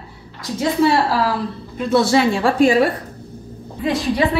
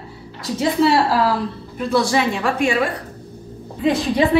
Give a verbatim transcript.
Чудесное э, предложение. Во-первых, здесь чудесный